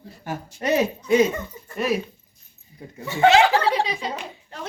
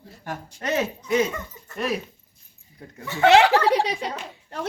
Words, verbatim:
ए ए ए cut कर